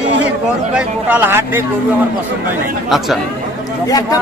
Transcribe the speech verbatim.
গরু গাই টোটাল হাট দিয়ে গরু আমার পছন্দ হয় না। আচ্ছা